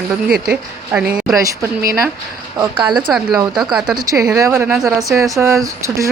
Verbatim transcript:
मांडून घेते आणि ब्रश पण मी ना कालच आणला होता का तर चेहऱ्यावर ना जरा असे असं छोटे